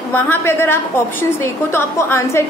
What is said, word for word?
वहां पे अगर आप ऑप्शंस देखो तो आपको आंसर